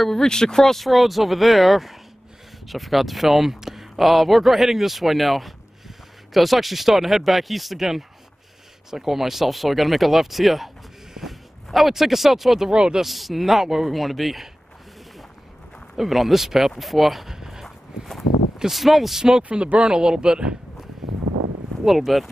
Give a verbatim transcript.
We reached the crossroads over there, so I forgot to film. Uh, we're heading this way now, because it's actually starting to head back east again. It's like all myself, so we gotta make a left here. I would take us out toward the road. That's not where we want to be. I've been on this path before. You can smell the smoke from the burn a little bit. A little bit.